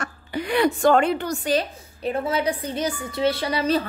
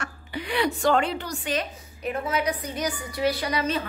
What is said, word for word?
sorry to say এরকম একটা serious সিচুয়েশনে আমি